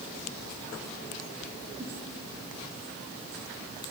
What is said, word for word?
(no speech)